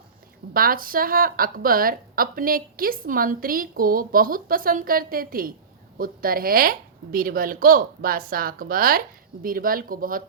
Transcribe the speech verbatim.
बादशाह अकबर अपने किस मंत्री को बहुत पसंद करते थे? उत्तर है बीरबल को। बादशाह अकबर बीरबल को बहुत